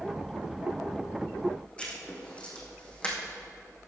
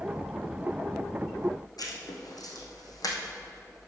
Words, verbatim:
(no speech)